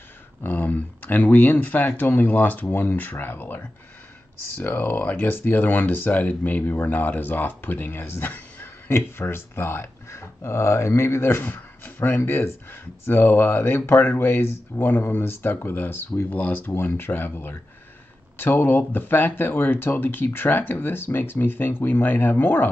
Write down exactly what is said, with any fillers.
Um, and we, in fact, only lost one traveler. So I guess the other one decided maybe we're not as off-putting as they first thought. Uh, and maybe their friend is. So uh, they've parted ways. One of them is stuck with us. We've lost one traveler total. The fact that we're told to keep track of this makes me think we might have more